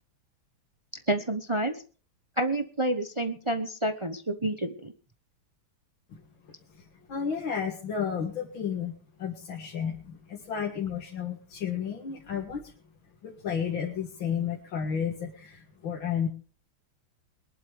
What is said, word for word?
And sometimes I replay the same ten seconds repeatedly. Oh yes, the looping obsession. It's like emotional tuning. I once replayed the same chorus for an